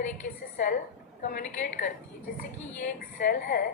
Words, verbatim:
तरीके से cell communicate करती है। जैसे कि ये एक सेल है